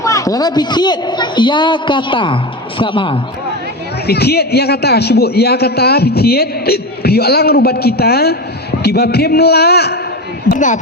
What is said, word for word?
Kerana pitiet Yakata sama. Pitiet Yakata sebut Yakata pitiet piok lang rubat kita kiba pemla.